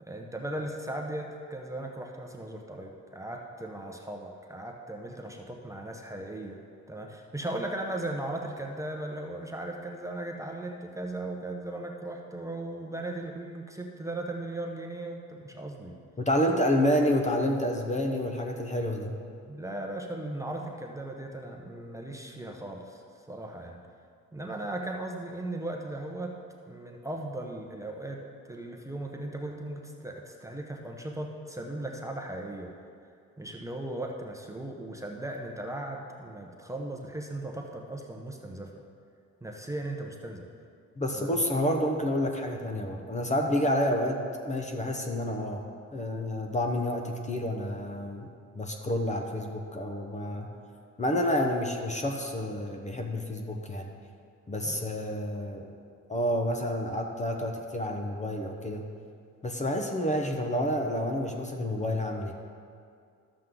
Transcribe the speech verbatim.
انت بدل الساعات ديت كان زمانك رحت مثلا زرت قرايبك، قعدت مع اصحابك، قعدت عملت نشاطات مع ناس حقيقيه. تمام. مش هقول لك انا بقى زي المعارات الكدابه اللي هو مش عارف كان زمانك اتعلمت كذا وكان زمانك رحت وبنادي كسبت ثلاثة مليار جنيه. مش قصدي. وتعلمت الماني وتعلمت اسباني والحاجات الحلوه دي. لا يا باشا، المعارف الكدابه ديت انا ماليش فيها خالص الصراحه يعني. انما انا كان قصدي ان الوقت ده هو من افضل الاوقات اللي في يومك، اللي انت كنت ممكن تست- تستهلكها في انشطه تسبب لك سعاده حقيقيه، مش اللي هو وقت مسروق. وصدقني انت بعد ما بتخلص بتحس ان انت طاقتك اصلا مستنزفه، نفسيا انت مستنزف. بس تمام. بص، انا برضه ممكن اقول لك حاجه تانية. برضه انا ساعات بيجي عليا اوقات ماشي بحس ان انا اه آه، ضاع مني وقت كتير وانا بسكرول على الفيسبوك او ب... مع ان انا يعني مش مش شخص بيحب الفيسبوك يعني. بس اه آه، مثلا قعدت ضيعت وقت كتير على الموبايل او كده. بس بحس ان ماشي، طب لو انا لو انا مش ماسك الموبايل هعمل ايه؟